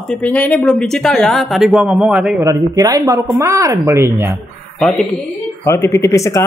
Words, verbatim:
T V-nya ini belum digital ya. Tadi gua ngomong katanya udah dikirain baru kemarin belinya. Kalau T V kalau T V-T V sekarang